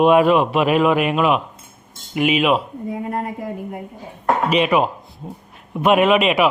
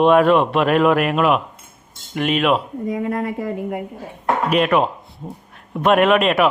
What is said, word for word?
તો આ જો ભરેલો રેંગણો લીલો રેંગણાના કેવા રીંગણ કહેવાય ડેટો ભરેલો ડેટો